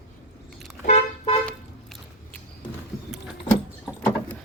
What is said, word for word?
(no speech)